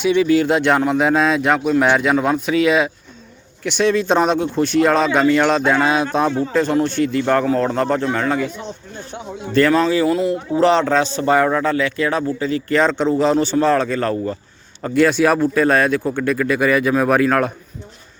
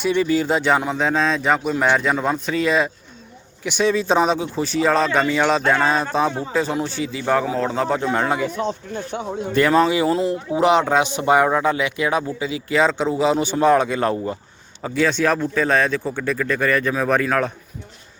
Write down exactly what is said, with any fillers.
ਕਿਸੇ ਵੀ ਵੀਰ ਦਾ ਜਨਮ ਦਿਨ ਹੈ ਜਾਂ ਕੋਈ ਮੈਰਿਜ ਐਨਵਰਸਰੀ ਹੈ, ਕਿਸੇ ਵੀ ਤਰ੍ਹਾਂ ਦਾ ਕੋਈ ਖੁਸ਼ੀ ਵਾਲਾ ਗਮੀ ਵਾਲਾ ਦਿਨ ਹੈ ਤਾਂ ਬੂਟੇ ਤੁਹਾਨੂੰ ਸ਼ਹੀਦੀ ਬਾਗ ਮੋੜ ਨਾਭਾ ਚੋਂ ਮਿਲਣਗੇ। ਦੇਵਾਂਗੇ ਉਹਨੂੰ ਪੂਰਾ ਐਡਰੈਸ ਬਾਇਓਡਾਟਾ ਲਿਖ ਕੇ, ਜਿਹੜਾ ਬੂਟੇ ਦੀ ਕੇਅਰ ਕਰੂਗਾ ਉਹਨੂੰ ਸੰਭਾਲ ਕੇ ਲਾਊਗਾ। ਅੱਗੇ ਅਸੀਂ ਆਹ ਬੂਟੇ ਲਾਏ, ਦੇਖੋ ਕਿੱਡੇ ਕਿੱਡੇ ਕਰਿਆ ਜ਼ਿੰਮੇਵਾਰੀ ਨਾਲ।